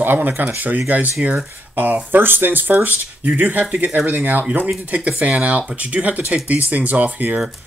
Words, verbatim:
I want to kind of show you guys here. Uh, first things first, you do have to get everything out. You don't need to take the fan out, but you do have to take these things off here.